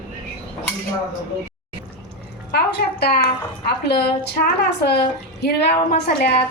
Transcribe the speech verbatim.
पाहू शकता आपलं छान असं हिरव्या मसाल्यात